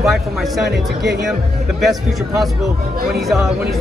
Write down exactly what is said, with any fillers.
buy for my son and to get him the best future possible when he's uh, when he's